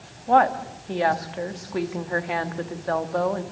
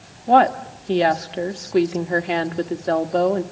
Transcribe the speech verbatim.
"What?" he asked her, squeezing her hand with his elbow, and